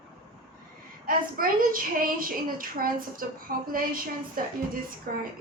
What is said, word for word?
As bring the change in the trends of the populations that you describe